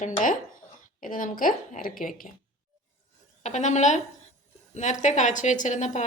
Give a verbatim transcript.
ഉണ്ട്. ഇത് നമുക്ക് ഇറക്കി വയ്ക്കാം. അപ്പം നമ്മൾ നേരത്തെ കാച്ചി വെച്ചിരുന്ന